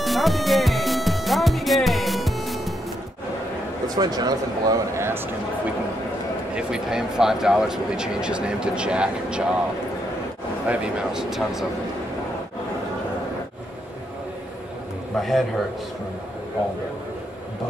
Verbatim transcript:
Zombie game! Zombie game! Let's find Jonathan Blow and ask him if we can, if we pay him five dollars, will he change his name to Jack Jaw? I have emails, tons of them. My head hurts from all the